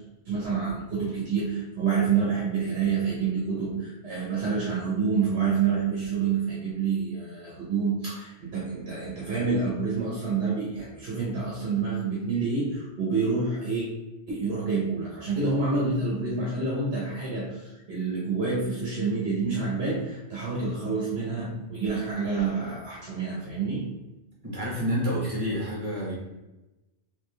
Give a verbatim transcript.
مثلًا عن كُتب كتير، فهو عارف إن أنا باحب القراية فيجيب لي كُتب، آآ باسرِّش عن هدوم فهو عارف إن أنا باحب الshopping فيجيب لي آه، هدوم. أنت أنت أنت فاهم الalgorithm أصلًا ده بي يعني بيشوف أنت أصلًا دماغك بتميل لإيه، وبيروح إيه، يروح جايبه لك. عشان كده هم عملوا الalgorithm عشان لو أنت الحاجة اللي جواك في السوشيال ميديا دي مش عاجباك، تحاول تتخلّص منها وييجي لك حاجة أحسن منها، فاهمني؟ أنت عارف إن أنت قُلت لي حاجة